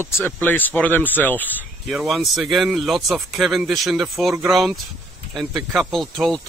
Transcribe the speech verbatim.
a place for themselves. Here once again lots of Cavendish in the foreground and the couple told